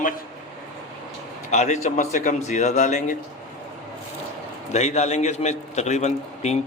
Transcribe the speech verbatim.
चम्मच आधे चम्मच से कम ज़ीरा डालेंगे। दही डालेंगे इसमें तकरीबन तीन